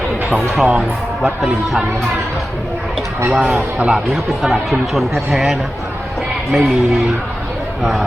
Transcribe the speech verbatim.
สองคลองวัดตลิ่งชันนะเพราะว่าตลาดนี้เขาเป็นตลาดชุมชนแท้ๆนะไม่มี